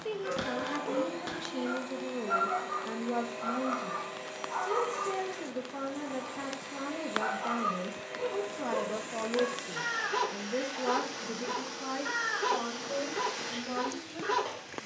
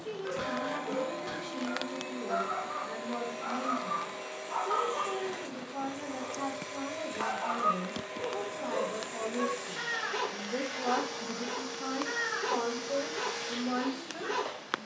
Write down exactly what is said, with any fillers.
See, uh, have you ever changed your look and was nineteen? Still staring at a corner that had stronger rectangle outside but hollow skin. And this was the dignified, powerful, demonstrable.